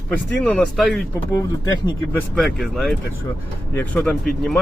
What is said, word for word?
Постійно настають по поводу техніки безпеки, знаєте, що якщо там піднімають,